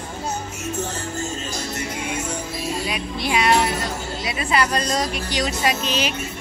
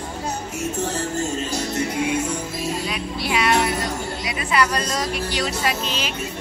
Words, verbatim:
Let me have, let us have a look. A cute sa cake.